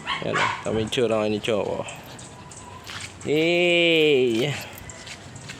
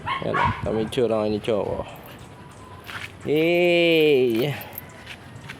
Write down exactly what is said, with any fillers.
Ayan o, kami tsura nga ni Choco. Hey!